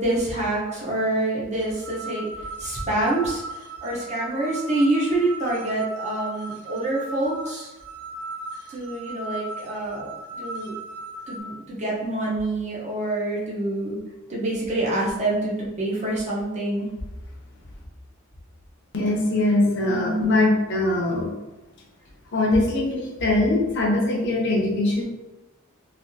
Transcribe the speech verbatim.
these hacks or this, let's say, spams or scammers, they usually target um older folks to, you know, like uh to to to get money, or to to basically ask them to, to pay for something. Yes, yes, uh, but uh, honestly, to tell cybersecurity education